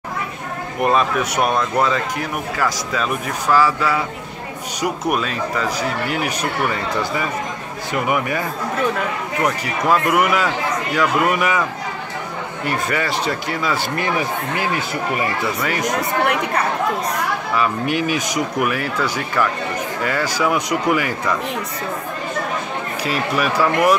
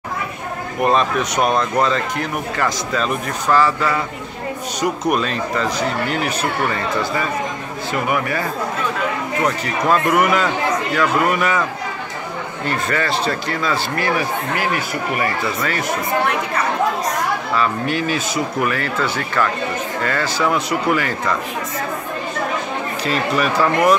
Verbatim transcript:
Olá pessoal, agora aqui no Castelo de Fada, suculentas e mini suculentas, né? Seu nome é? Bruna. Estou aqui com a Bruna e a Bruna investe aqui nas minas, mini suculentas, não é isso? Suculenta e cactos. A mini suculentas e cactos. Essa é uma suculenta. Isso. Quem planta amor